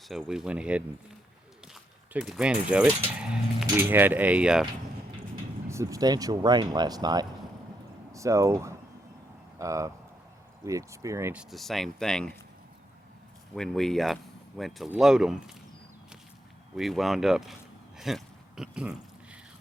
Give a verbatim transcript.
So we went ahead and took advantage of it. We had a uh, substantial rain last night, so uh, we experienced the same thing when we uh, went to load them. We wound up